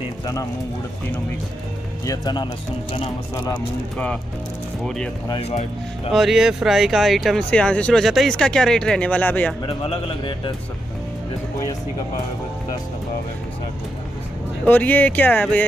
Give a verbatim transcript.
चना मूंग उड़द तीनों मिक्स। यह चना लहसुन चना मसाला मूंग का और ये फ्राई वाइट और ये फ्राई का आइटम से यहाँ से शुरू हो जाता है। इसका क्या रेट रहने वाला है भैया? मैडम अलग अलग रेट है सबका, जैसे कोई अस्सी का पाव है, कोई पचास का पाव है, कोई साठ का। और ये क्या है भैया?